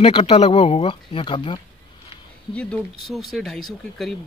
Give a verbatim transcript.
कितने कट्टा लगभग होगा यह खाद्यान्न? ये दो सौ से ढाई सौ के करीब